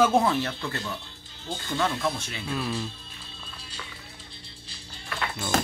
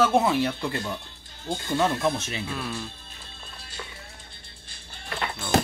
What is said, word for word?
ご飯やっとけば大きくなるんかもしれんけど、うん、なるほど。